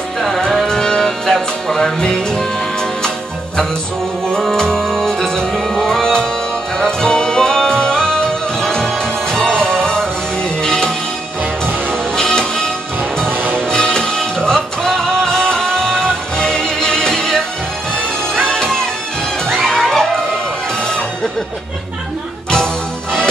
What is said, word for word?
That's what I mean. And this whole world is a new world, and a full world for me. For me.